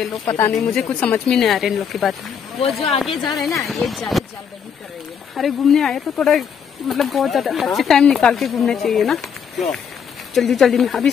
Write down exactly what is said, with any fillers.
लोग पता नहीं, मुझे कुछ समझ में नहीं आ रहा इन लोग की बात। वो जो आगे जा रहे हैं ना, ये जालबंदी कर रही है। अरे घूमने आए तो थोड़ा मतलब बहुत ज्यादा अच्छे टाइम निकाल के घूमने चाहिए ना, जल्दी जल्दी में। अभी